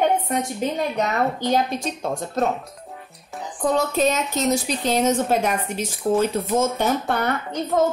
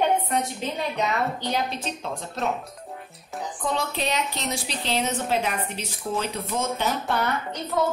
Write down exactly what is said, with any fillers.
Interessante, bem legal e apetitosa. Pronto. Coloquei aqui nos pequenos um pedaço de biscoito, vou tampar e vou